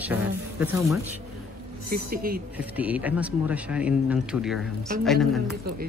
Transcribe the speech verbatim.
siya. That's how much? fifty-eight. fifty-eight. Ay, mas mura siya in ng two dirhams. Ang ay, ng ano? Dito is